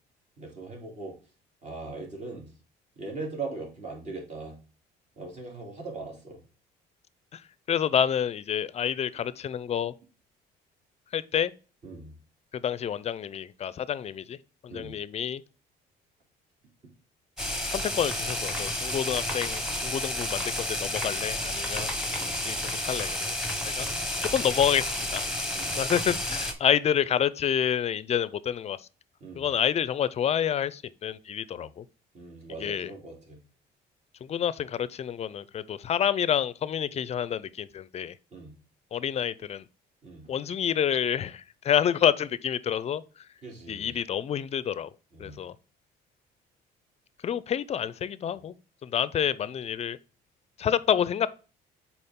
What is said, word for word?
근데 그거 해보고 아 아이들은 얘네들하고 엮이면 안 되겠다라고 생각하고 하다 말았어. 그래서 나는 이제 아이들 가르치는 거 할 때 음, 그 당시 원장님이, 그러니까 사장님이지, 음, 원장님이 선택권을 주셔서 너 중고등학생, 중고등부 만들 건데 넘어갈래? 아니면 지금 계속 할래? 그래서 제가 조금 넘어가겠습니다. 나는 아이들을 가르치는 인재는 못 되는 것 같습니다. 음, 그건 아이들 정말 좋아해야 할 수 있는 일이더라고. 음, 맞아 이게 그런 것 같아. 중고등학생 가르치는 거는 그래도 사람이랑 커뮤니케이션 한다는 느낌이 드는데 음, 어린아이들은 음, 원숭이를 대하는 것 같은 느낌이 들어서 이게 그지. 일이 너무 힘들더라고. 음, 그래서 그리고 페이도 안 세기도 하고 좀 나한테 맞는 일을 찾았다고 생각